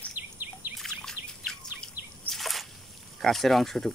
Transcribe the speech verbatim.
কাছের অংশটুকু